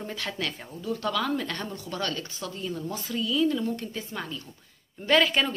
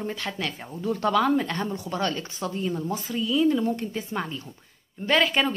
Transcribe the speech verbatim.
مدحت نافع، ودول طبعا من اهم الخبراء الاقتصاديين المصريين اللي ممكن تسمع ليهم. امبارح كانوا